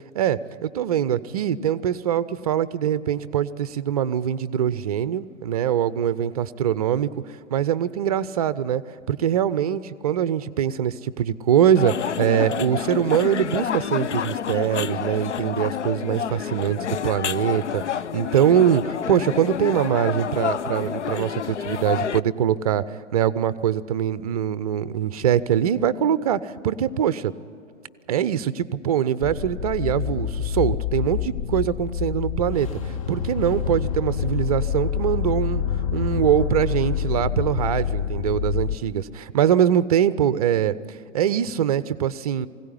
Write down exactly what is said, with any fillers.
É, eu tô vendo aqui, tem um pessoal que fala que de repente pode ter sido uma nuvem de hidrogênio, né, ou algum evento astronômico, mas é muito engraçado, né, porque realmente, quando a gente pensa nesse tipo de coisa, é, o ser humano, ele busca sempre os mistérios, né, entender as coisas mais fascinantes do planeta. Então, poxa, quando tem uma margem para para nossa criatividade poder colocar, né, alguma coisa também no, no, em xeque ali, vai colocar, porque, poxa, é isso, tipo, pô, o universo ele tá aí, avulso, solto, tem um monte de coisa acontecendo no planeta. Por que não pode ter uma civilização que mandou um, um wow pra gente lá pelo rádio, entendeu, das antigas? Mas ao mesmo tempo, é, é isso, né, tipo assim...